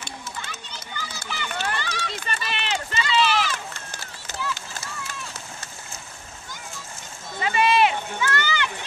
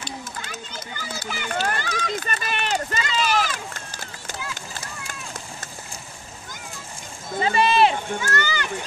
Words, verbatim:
Isabel, Isabel! Isabel!